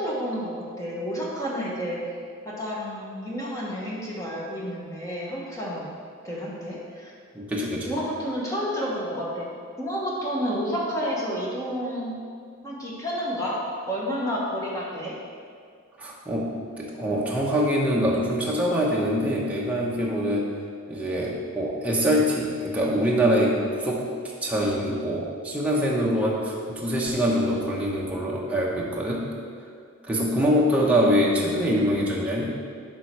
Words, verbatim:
한국으로는 어때? 오사카는 이제 가장 유명한 여행지로 알고 있는데 한국 사람들한테 그치, 그치. 구마모토는 처음 들어본 것 같아. 구마모토는 오사카에서 이동하기 편한가? 얼마나 거리가 돼? 어, 네, 어, 정확하게는 나도 좀 찾아봐야 되는데, 내가 알기로는 이제 뭐 에스알티, 그러니까 우리나라의 고속기차인 뭐 신칸센으로 한 두세 시간 정도 걸리는 걸로 알고 있거든. 그래서 구마모토가 왜 최근에 유명해졌냐면